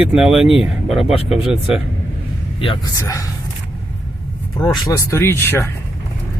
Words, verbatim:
Але ні, барабашка вже це, як це, прошле сторіччя.